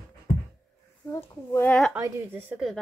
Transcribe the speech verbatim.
Look where I do this. Look at the